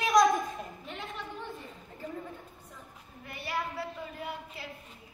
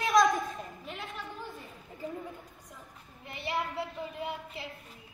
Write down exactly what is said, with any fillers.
לראות אתכם. נלך לדרוזים. וגם לבית התפוצות. ויהיה הרבה פעילויות כיפיות.